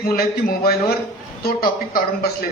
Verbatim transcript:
मुलं की मोबाईलवर तो टॉपिक काढून बसले.